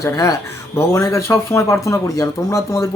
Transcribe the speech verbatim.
হ্যাঁ, ভগবানের কাছে সব সময় প্রার্থনা করি যেন তোমরা তোমাদের